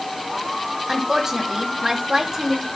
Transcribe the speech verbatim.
Unfortunately, my flight attendant